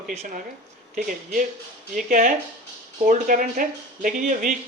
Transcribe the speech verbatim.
Location आ गए, ठीक है। ये ये क्या है, कोल्ड करंट है, लेकिन ये वीक